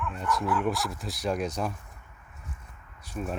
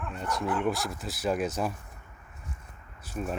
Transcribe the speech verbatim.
아침 일곱 시부터 시작해서 중간에